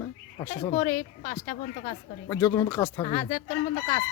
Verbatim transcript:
পরে পাঁচটা পর্যন্ত কাজ করে, যত পর্যন্ত কাজ থাকে, হাজার পর্যন্ত কাজ